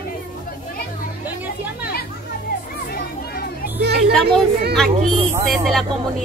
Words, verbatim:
Estamos aquí desde la comunidad.